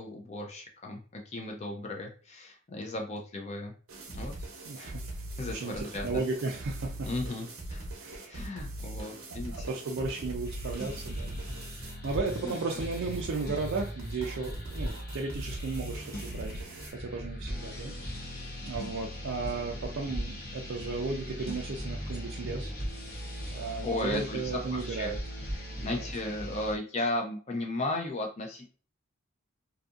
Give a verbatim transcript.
уборщиком, какие мы добрые и заботливые. Вот. Из этого разряда. Логика. Угу. Вот, видите? А то, что борщи не будут справляться, да. Но это потом просто не в мусорных городах, где еще ну, теоретически не могут что-то убрать, хотя тоже не всегда, да? А, вот. А потом эта же логика переносится на какой-нибудь лес. А, Ой, это это вообще. Знаете, я понимаю относительно